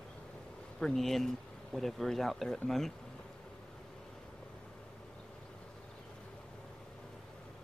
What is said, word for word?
bringing in whatever is out there at the moment.